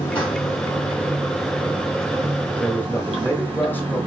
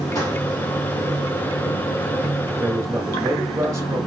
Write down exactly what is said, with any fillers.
There was not the very grass problem.